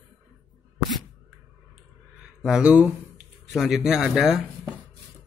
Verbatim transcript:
Lalu selanjutnya ada